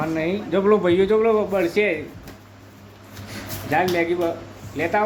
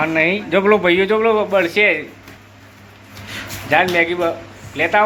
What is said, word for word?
નહીં જો પેલો ભાઈઓ જો પેલો બળશે જાન મેગી લેતા